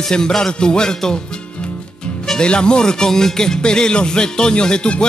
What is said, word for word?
Sembrar tu huerto del amor con que esperé los retoños de tu cuerpo.